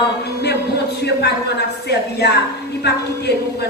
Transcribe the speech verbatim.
Mais bon Dieu, pas nous en servi, il va quitter nous.